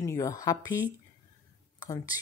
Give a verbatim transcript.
you're happy. Continue.